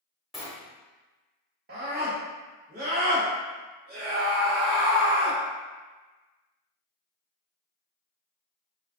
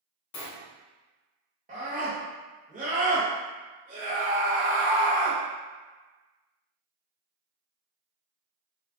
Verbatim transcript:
(no speech)